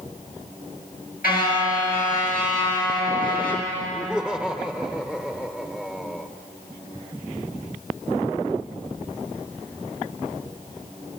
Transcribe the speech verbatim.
(no speech)